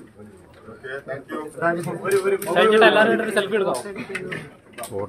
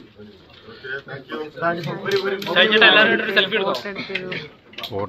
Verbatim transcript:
Okay, thank you. Thank you. Very, very. Selfie.